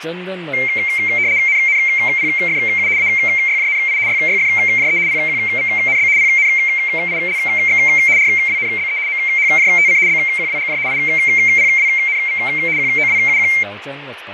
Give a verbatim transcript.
चंदन मरे टॅक्सीवालो, हांव केतन रे मडगांवकार. म्हाका एक भाडें मारूंक जाय म्हज्या बाबा खातीर. तो मरे साळगांवां आसा चर्चीकडेन. ताका आतां तूं मातसो ताका बांद्यां सोडूंक जाय. बांदें म्हणजे हांगा आसगांवच्यान वचपाचें.